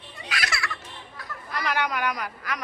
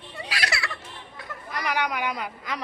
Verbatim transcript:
আমার আমার আমার আমার